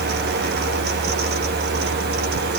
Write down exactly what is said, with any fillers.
(no speech)